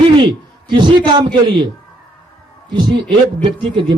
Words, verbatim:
भी किसी काम के लिए किसी एक व्यक्ति के दिमाग